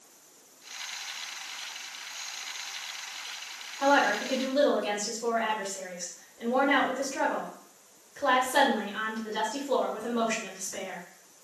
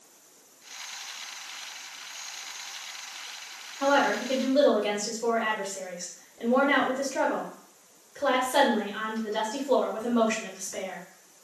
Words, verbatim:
However, he could do little against his four adversaries, and worn out with the struggle, collapsed suddenly onto the dusty floor with a motion of despair.